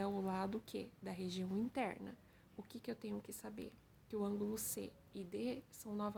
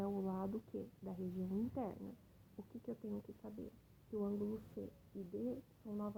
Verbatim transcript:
é o lado que? Da região interna. O que que eu tenho que saber? Que o ângulo C e D são novas